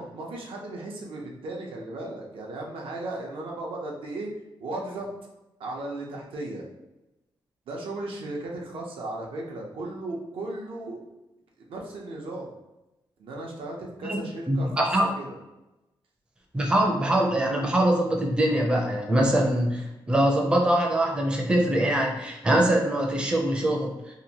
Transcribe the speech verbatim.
مفيش حد بيحس بالتاني، خلي بالك. يعني اهم حاجه ان انا بقبض قد ايه واضغط على اللي تحتيه. ده شغل الشركات الخاصه على فكره، كله كله نفس النظام. ان انا اشتغلت في كذا شركه خاصه بحاول كده. بحاول بحاول يعني بحاول اظبط الدنيا بقى، يعني مثلا لو اظبطها واحده واحده مش هتفرق يعني. يعني مثلا وقت الشغل شغل،